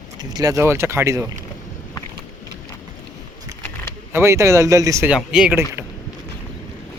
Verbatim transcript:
तिथल्या जवळच्या खाडीजवळ. हा बघ इथं दलदल दिसते जाम. ये इकडे इकडं